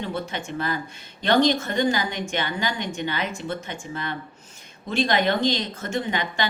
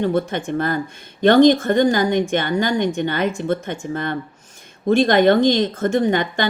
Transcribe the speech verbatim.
못하지만 영이 거듭났는지 안 났는지는 알지 못하지만 우리가 영이 거듭났다는